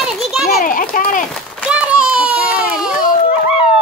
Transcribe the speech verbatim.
You got it. You got it. I got it. Got it. I got it.